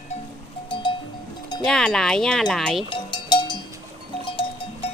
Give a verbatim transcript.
หญ้าหลายหญ้าหลาย